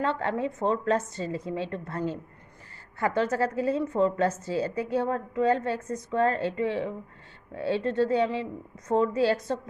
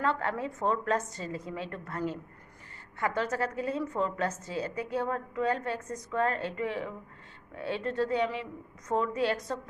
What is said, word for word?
নক আমি four plus three লিখিম, এইটোক ভাঙিম, সাতৰ জেগাত কি লিখিম ফ'ৰ প্লাছ থ্ৰী। এতিয়া কি হ'ব টুৱেলভ এক্স স্কুৱাৰ, এইটো এইটো যদি আমি ফ'ৰ দি এক্সক